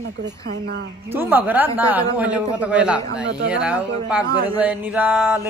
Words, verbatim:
না করে খাই না তুই মগরা না হইলে কত কইলাম না এরাও পাক করে যায় নিরালে